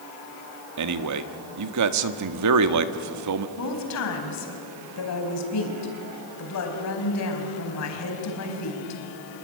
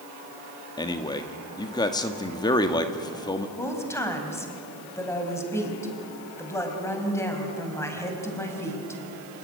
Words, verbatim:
Anyway, you've got something very like the fulfillment. Both times that I was beat, the blood ran down from my head to my feet.